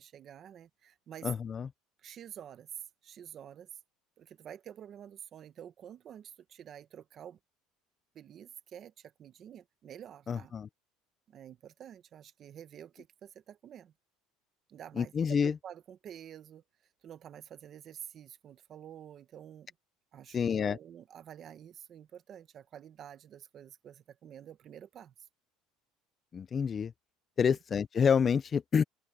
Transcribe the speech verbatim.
chegar, né, mas Aham. "x horas, x horas", porque tu vai ter o problema do sono, então o quanto antes tu tirar e trocar o belisquete, a comidinha, melhor, tá. Aham. É importante, eu acho que rever o que que você tá comendo. Ainda mais se tá Entendi. preocupado com peso, tu não tá mais fazendo exercício, como tu falou, então acho que é Sim, é. bom avaliar isso, é importante, a qualidade das coisas que você tá comendo é o primeiro passo. Entendi. Interessante, realmente